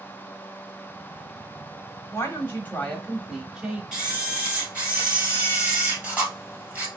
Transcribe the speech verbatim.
Why don't you try a complete change?